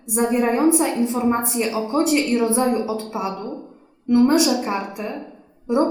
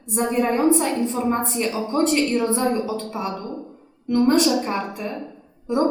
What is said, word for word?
zawierająca informacje o kodzie i rodzaju odpadu, numerze karty,